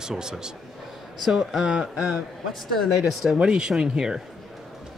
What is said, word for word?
sources. So uh, uh, what's the latest? Uh, what are you showing here?